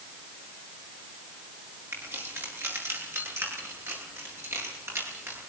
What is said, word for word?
(no speech)